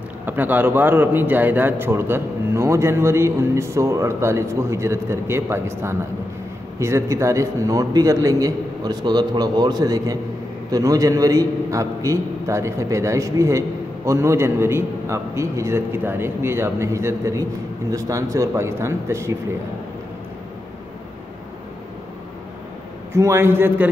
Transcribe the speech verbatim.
अपना कारोबार और अपनी जायदाद छोड़कर नौ जनवरी उन्नीस सौ अड़तालीस को हिजरत करके पाकिस्तान आ गए। हिजरत की तारीख नोट भी कर लेंगे और इसको अगर थोड़ा गौर से देखें तो नौ जनवरी आपकी तारीख़ पैदाइश भी है और नौ जनवरी आपकी हिजरत की तारीख भी है जब आपने हिजरत करी हिंदुस्तान से और पाकिस्तान तशरीफ़ ले आए। क्यों आए हिजरत कर